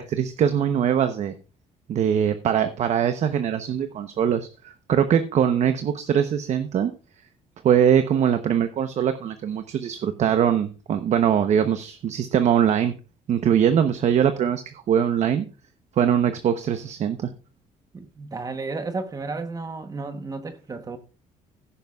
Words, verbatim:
características muy nuevas de, de para, para esa generación de consolas. Creo que con Xbox trescientos sesenta fue como la primera consola con la que muchos disfrutaron, con- bueno, digamos, un sistema online, incluyéndome. O sea, yo la primera vez que jugué online fue en un Xbox trescientos sesenta. Dale, esa, esa primera vez no, no, no te explotó.